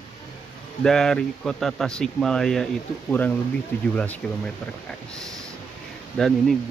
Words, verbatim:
Dari kota Tasikmalaya itu kurang lebih tujuh belas kilometer guys. Dan ini